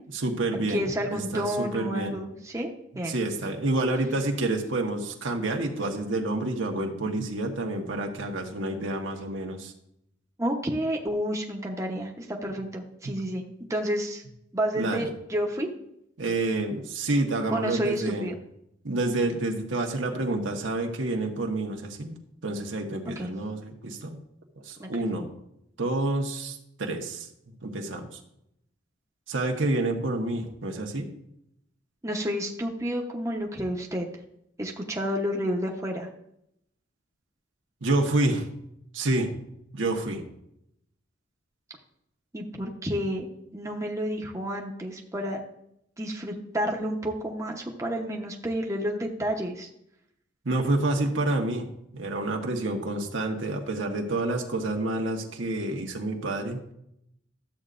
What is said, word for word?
Súper que es bien, algún está súper tono o algo, bien. ¿sí? Sí, Bien. está. Igual ahorita si quieres podemos cambiar y tú haces del hombre y yo hago el policía también para que hagas una idea más o menos. Ok, uy, me encantaría, está perfecto. Sí, sí, sí. Entonces, ¿vas desde Dale. yo fui Eh, sí, o no hagámoslo soy estúpido? desde, desde, desde, te voy a hacer la pregunta, ¿sabe que viene por mí? No sé así. Entonces ahí tú Ok, empiezas, ¿no? ¿Listo? Pues, ok. uno, dos, tres. Empezamos. ¿Sabe que viene por mí? ¿No es así? No soy estúpido como lo cree usted. He escuchado los ruidos de afuera. Yo fui, sí, yo fui. ¿Y por qué no me lo dijo antes para disfrutarlo un poco más o para al menos pedirle los detalles? No fue fácil para mí, era una presión constante, a pesar de todas las cosas malas que hizo mi padre.